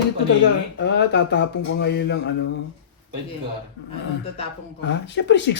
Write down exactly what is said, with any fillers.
Ito talaga, ah, tatapon ko ngayon lang ano. Edgar. Ah, tatapon ko. Ah, siyempre six